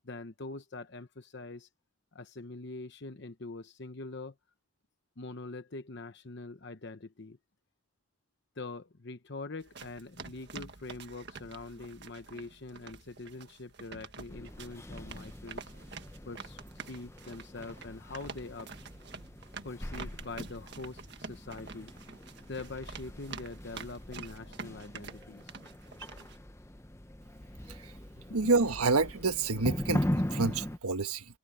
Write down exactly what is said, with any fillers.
than those that emphasize assimilation into a singular monolithic national identity. The rhetoric and legal framework surrounding migration and citizenship directly influence how migrants perceive themselves and how they are perceived by the host society, thereby shaping their developing national identities. You have highlighted the significant influence of policy